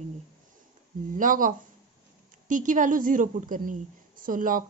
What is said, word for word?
log of T की value zero put करनी है, सो लॉग